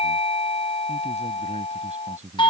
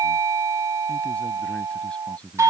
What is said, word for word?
It is a great responsibility.